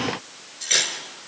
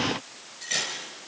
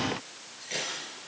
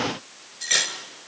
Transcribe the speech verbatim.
(no speech)